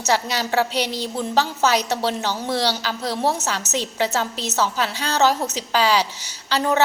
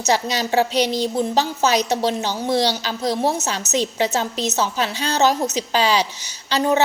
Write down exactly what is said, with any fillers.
จัดงานประเพณีบุญบั้งไฟตำบลหนองเมืองอำเภอม่วงสามสิบประจำปี สองพันห้าร้อยหกสิบแปดอนุ